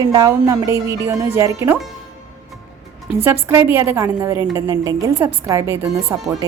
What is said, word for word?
ഉണ്ടാവും നമ്മുടെ ഈ വീഡിയോ എന്ന് വിചാരിക്കുന്നു. സബ്സ്ക്രൈബ് ചെയ്യാതെ കാണുന്നവരുണ്ടെന്നുണ്ടെങ്കിൽ സബ്സ്ക്രൈബ് ചെയ്തൊന്ന് സപ്പോർട്ട്